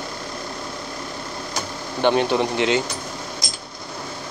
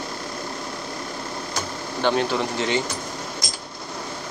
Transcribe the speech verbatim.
damnya turun sendiri.